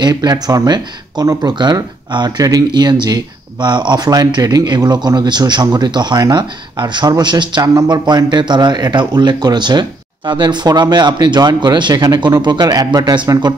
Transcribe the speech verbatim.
এই প্ল্যাটফর্মে কোনো প্রকার ট্রেডিং ইএনজি বা অফলাইন ট্রেডিং এগুলো কোনো কিছু সংগঠিত হয় না। আর সর্বশেষ চার নম্বর পয়েন্টে তারা এটা উল্লেখ করেছে, তাদের ফোরামে আপনি জয়েন করে সেখানে কোনো প্রকার অ্যাডভার্টাইজমেন্ট করতে